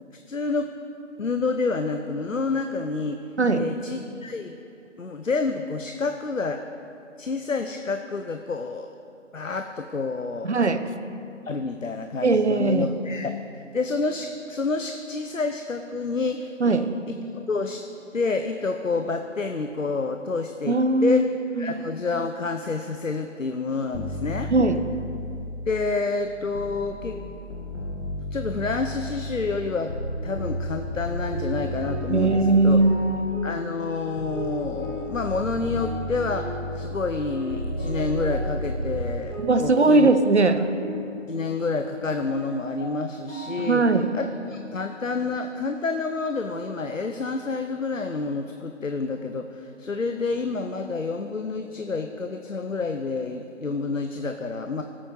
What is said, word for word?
普通の布ではなく、布の中に、はい。えーちっちゃい、もう全部こう四角が、小さい四角がこう、バーッとこはい。う、あるみたいな感えじの布えで、で、そのし、そのし小さい四角にはい。い糸を通して、糸をこうバッテンにこう通していって、あの図案を完成させるっていうものなんですね。はい。で、えっと、けちょっとフランス刺繍よりは多分簡単なんじゃないかなと思うんですけど、あのーまあ、ものによってはすごいいちねんぐらいかけてわ、すごいですね。いちねんぐらいかかるものもありますし、はあと簡単な簡単なものでも今 エースリー サイズぐらいのものを作ってるんだけど、それで今まだよんぶんのいちがいっかげつはんぐらいでよんぶんのいちだから、まあ